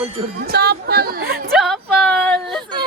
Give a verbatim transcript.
चप्पल चप्पल